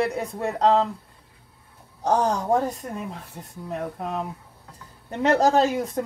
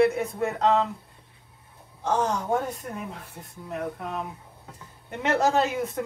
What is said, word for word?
It is with um ah what is the name of this milk? Um the milk that I used to